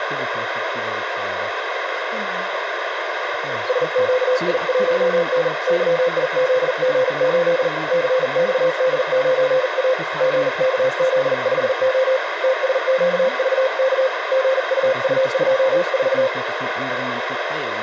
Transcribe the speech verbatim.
Quindi te la sortire da fare. Mh-mh. Ah, super. Sì, aktuell, äh, Themen hatten wir auch erst grad mit meiner Gemeinde erledigen. Da kam mir ganz spontan so die Frage in den Kopf: „Was ist deine Leidenschaft?“ Mhm. Und was möchtest du auch ausdrücken? Was möchtest du mit anderen Menschen teilen?